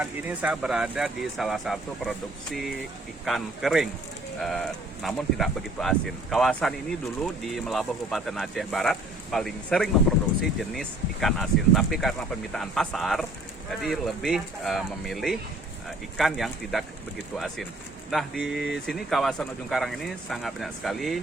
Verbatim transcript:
Ini saya berada di salah satu produksi ikan kering, eh, namun tidak begitu asin. Kawasan ini dulu di Melabuh, Kabupaten Aceh Barat, paling sering memproduksi jenis ikan asin. Tapi karena permintaan pasar, jadi lebih eh, memilih eh, ikan yang tidak begitu asin. Nah, di sini kawasan Ujung Karang ini sangat banyak sekali